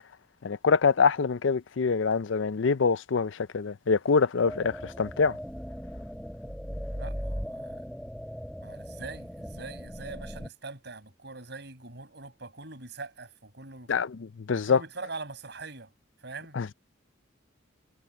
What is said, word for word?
يعني الكورة كانت احلى من كده بكتير يا جدعان زمان، ليه بوظتوها بالشكل ده؟ هي كورة في الاول وفي الاخر، استمتعوا. لا ما هو ازاي ازاي ازاي يا باشا نستمتع بالكوره زي جمهور اوروبا كله بيسقف وكله لا كله بالظبط. بيتفرج على مسرحيه، فاهم؟